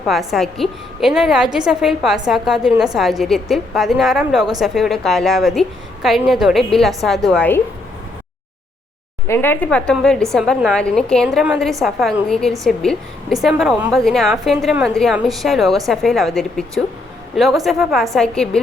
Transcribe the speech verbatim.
പാസാക്കി. എന്നാൽ രാജ്യസഭയിൽ പാസാക്കാതിരുന്ന സാഹചര്യത്തിൽ പതിനാറാം ലോകസഭയുടെ കാലാവധി കഴിഞ്ഞതോടെ ബിൽ അസാധുവായി. രണ്ടായിരത്തി പത്തൊമ്പത് ഡിസംബർ നാലിന് കേന്ദ്രമന്ത്രിസഭ അംഗീകരിച്ച ബിൽ ഡിസംബർ ഒമ്പതിന് ആഭ്യന്തരമന്ത്രി അമിത് ഷാ ലോക്സഭയിൽ അവതരിപ്പിച്ചു. ലോക്സഭ പാസാക്കിയ ബിൽ